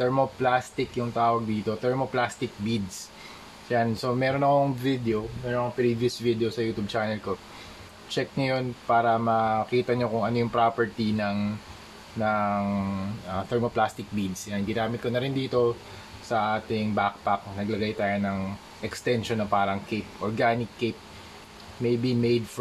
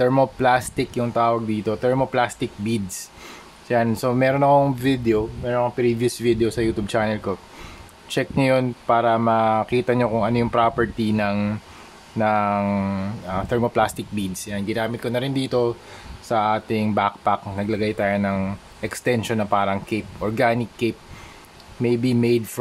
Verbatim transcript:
thermoplastic yung tawag dito, thermoplastic beads. Yan. So meron akong video, meron akong previous video sa YouTube channel ko. Check nyo yun para makita nyo kung ano yung property ng ng uh, thermoplastic beads. Yan, ginamit ko na rin dito sa ating backpack. Naglagay tayo ng extension na parang cape, organic cape, maybe made from